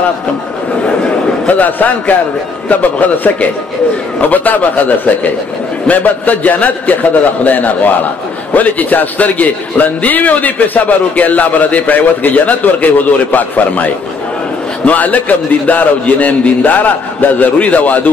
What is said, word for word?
راستم خدا آسان کار دی تب خدا سکے او بتا به خدا سکے میں بد جنت کې خدا خدای نه غواړه ولی چې چا سترګې لندې وي او دې په صبر وکړي الله به دې په عوض کې جنت ورکړي حضور پاک فرمایي نو الکم دیندار او جنیم دیندارا دا ضروری دا وعده